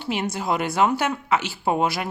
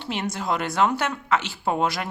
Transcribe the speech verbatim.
między horyzontem a ich położeniem